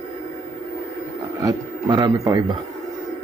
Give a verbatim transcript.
At marami pang iba.